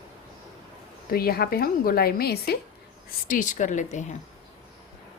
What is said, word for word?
तो यहाँ पे हम गोलाई में इसे स्टिच कर लेते हैं।